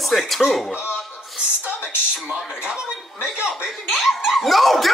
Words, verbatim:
Stick two. Uh, stomach schmumming. How about we make out, baby? No, get